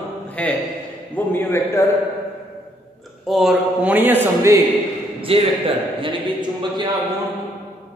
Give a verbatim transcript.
है वो mu vector और कोणीय संवेग जे वेक्टर यानी कि चुंबकीय आघूर्ण